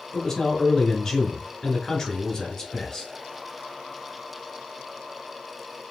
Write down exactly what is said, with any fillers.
It was now early in June, and the country was at its best.